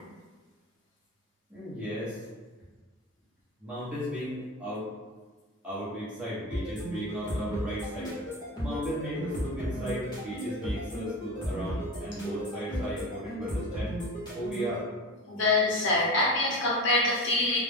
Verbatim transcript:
Mm, yes, mountains being out out inside, beaches being out our right side. Mountain makes us look inside, beaches makes us look around, and both sides are important to understand who we are. Well said. And we have compared the feeling